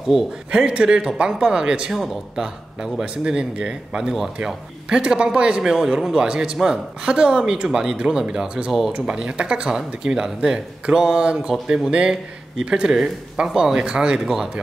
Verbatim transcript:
고 펠트를 더 빵빵하게 채워 넣었다 라고 말씀드리는 게 맞는 것 같아요. 펠트가 빵빵해지면 여러분도 아시겠지만 하드함이 좀 많이 늘어납니다. 그래서 좀 많이 딱딱한 느낌이 나는데 그런 것 때문에 이 펠트를 빵빵하게 강하게 넣은 것 같아요.